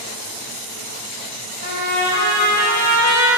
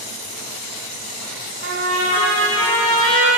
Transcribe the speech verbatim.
(no speech)